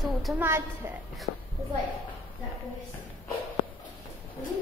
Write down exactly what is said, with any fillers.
To automatic. It's like that goes.